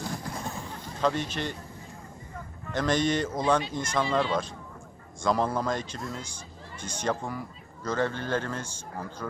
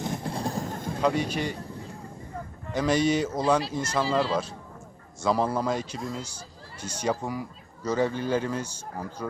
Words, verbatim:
Tabii ki emeği olan insanlar var. Zamanlama ekibimiz, pist yapım görevlilerimiz, antrenör